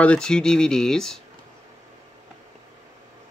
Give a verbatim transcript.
are the two D V Ds.